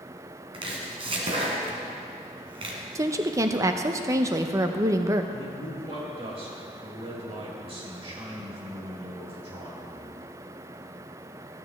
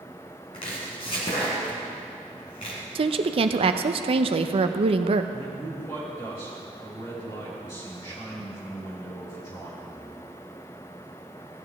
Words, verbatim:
Tunchi began to act so strangely for a brooding bird. It grew quite dusk. A red light was seen shining from the window of the drawing room.